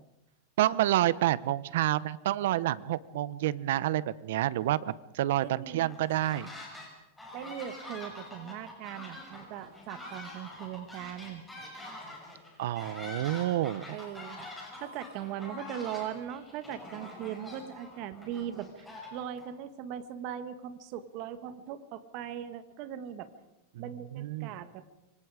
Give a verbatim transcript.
ต้องมาลอยแปดโมงเช้านะต้องลอยหลังหกโมงเย็นนะอะไรแบบเนี้ยหรือว่าแบบจะลอยตอนเที่ยงก็ได้ได้เรียกคือแต่ส่วนมากการอ่ะมันจะจัดตอนกลางคืนกันอ๋อเออถ้าจัดกลางวันมันก็จะร้อนเนาะถ้าจัดกลางคืนมันก็จะอากาศดีแบบลอยกันได้สบายๆมีความสุขลอยความทุกข์ออกไปแล้วก็จะมีแบบอืบรรยากาศมแบบ